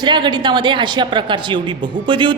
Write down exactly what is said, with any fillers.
दुसऱ्या गणितामध्ये अशा प्रकारची एवढी बहुपदी होती.